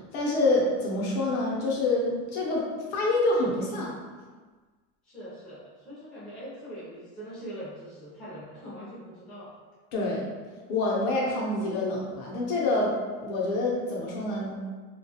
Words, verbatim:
但是怎么说呢，就是这个发音就很不像。是是，所以说感觉哎特别有意思，真的是个冷知识，太冷了，完全不知道。对，我我也考你几个冷的吧，但这个我觉得怎么说呢？